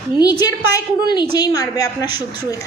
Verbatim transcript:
নিজের পায়ে কুড়ুল নিজেই মারবে আপনার শত্রু।